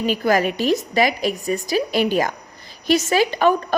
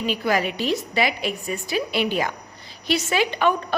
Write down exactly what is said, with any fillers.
inequalities that exist in India. He set out a